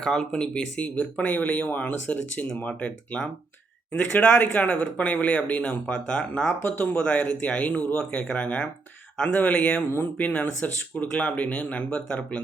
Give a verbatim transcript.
கால் பண்ணி பேசி விற்பனை விலையும் அனுசரித்து இந்த மாட்டை எடுத்துக்கலாம். இந்த கிடாரிக்கான விற்பனை விலை அப்படின்னு நம்ம பார்த்தா நாற்பத்தொம்போதாயிரத்தி ஐநூறுரூவா கேட்குறாங்க. அந்த விலையை முன்பின் அனுசரித்து கொடுக்கலாம் அப்படின்னு நண்பர் தரப்புல